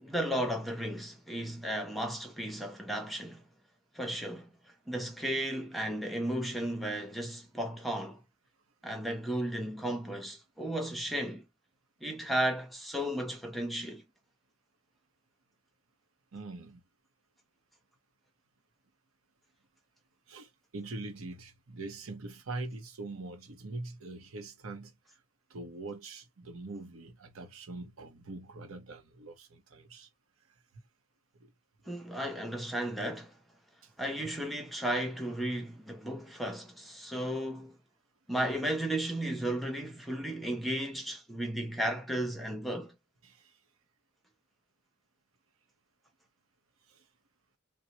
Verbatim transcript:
The Lord of the Rings is a masterpiece of adaptation, for sure. The scale and the emotion were just spot on, and the Golden Compass, oh, was a shame. It had so much potential. Mm, it really did. They simplified it so much. It makes a hesitant to watch the movie adaptation of book rather than love sometimes. Mm, I understand that. I usually try to read the book first, so my imagination is already fully engaged with the characters and world.